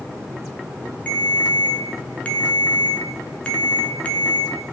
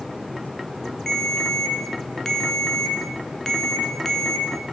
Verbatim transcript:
(no speech)